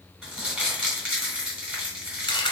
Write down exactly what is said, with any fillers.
(no speech)